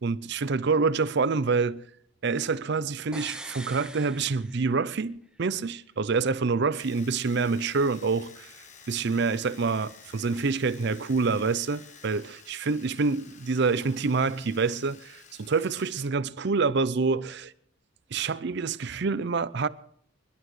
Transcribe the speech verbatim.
Und ich finde halt Gold Roger vor allem, weil er ist halt quasi, finde ich, vom Charakter her ein bisschen wie Ruffy mäßig. Also er ist einfach nur Ruffy, ein bisschen mehr mature und auch ein bisschen mehr, ich sag mal, von seinen Fähigkeiten her cooler, weißt du? Weil ich finde, ich bin dieser, ich bin Team Haki, weißt du? So Teufelsfrüchte sind ganz cool, aber so, ich habe irgendwie das Gefühl immer, Haki